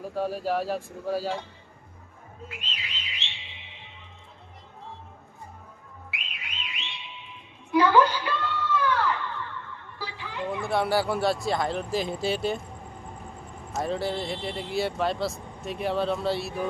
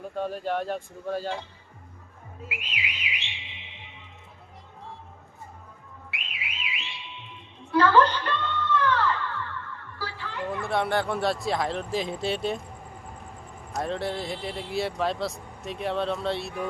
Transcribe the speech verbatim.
তাহলে যাওয়া যাক, শুরু করা যাক। তো বন্ধুরা আমরা এখন যাচ্ছি হাই রোড দিয়ে হেঁটে হেঁটে হাই রোডে হেঁটে হেঁটে গিয়ে বাইপাস থেকে আবার আমরা ই